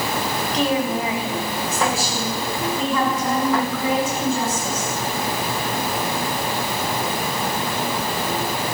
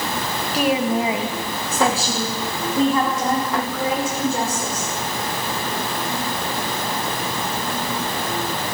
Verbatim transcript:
Dear Mary, said she, we have done you great injustice.